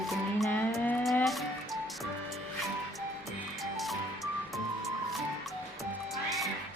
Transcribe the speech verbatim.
ตรงนี้นะ